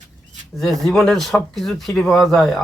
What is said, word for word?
যে জীবনের সব কিছু ফিরে পাওয়া যায়।